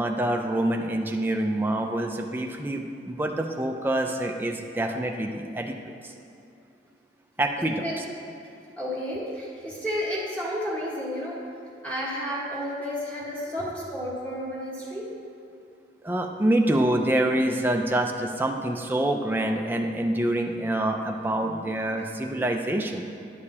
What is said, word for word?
other Roman engineering marvels briefly, but the focus is definitely the aqueducts. Aqueducts. Okay, still it sounds amazing, you know. I have always had a soft spot for Roman history. Uh, me too. There is uh, just something so grand and enduring uh, about their civilization.